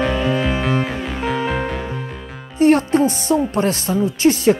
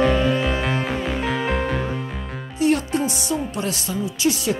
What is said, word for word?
E atenção para essa notícia